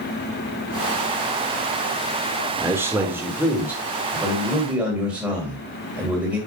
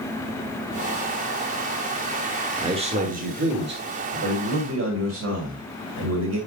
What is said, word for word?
How slight as you please, and you won't be on your song, and we'll begin.